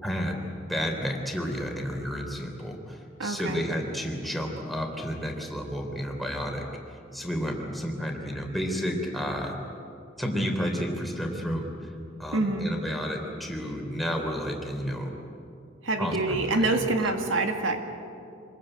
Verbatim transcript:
had bad bacteria enter urine sample, so they Okay. had to jump up to the next level of antibiotic. So we went from some kind of, you know, basic, uh, something you probably take for strep throat, um, Mhm. antibiotic to now we're like in, you know, Heavy duty, hospital and those grade. can have side effects